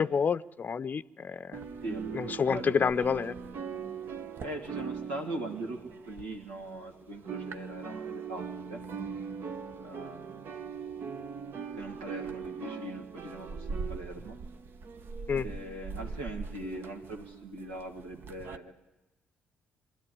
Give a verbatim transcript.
aeroporto, no, lì, eh, sì, non so quanto è grande Palermo. Eh, ci sono stato quando ero piccolino, tipo in crociera, erano delle fabbriche. Uh, era un Palermo lì vicino, poi ci siamo posti a Palermo. Mm. E altrimenti un'altra possibilità potrebbe